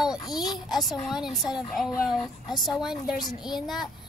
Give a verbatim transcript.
L E S O N instead of O L S O N. There's an E in that.